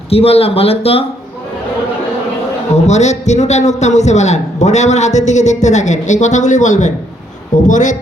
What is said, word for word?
কি বললাম বলেন তো? উপরে তিনটা নুকতা মুছে বলেন। বোর্ডে আমার হাতের দিকে দেখতে থাকেন, এই কথাগুলি বলবেন। উপরে